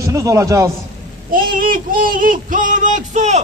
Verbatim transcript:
olacağız. Oğluk oğluk Kaan Aksu!